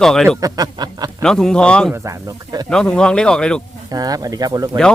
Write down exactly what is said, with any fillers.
ออกเลยลูกน้องถุงทองน้องถุงทองเล็กออกเลยลูกครับสวัสดีครับคุณลูกเดี๋ยว